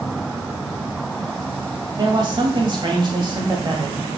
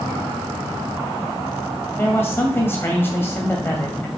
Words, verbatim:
There was something strangely sympathetic